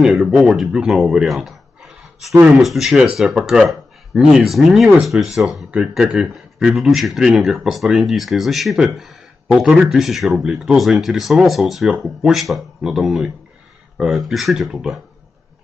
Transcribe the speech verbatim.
любого дебютного варианта. Стоимость участия пока не изменилась, то есть как и в предыдущих тренингах по староиндийской защите, полторы тысячи рублей. Кто заинтересовался, вот сверху почта надо мной, пишите туда.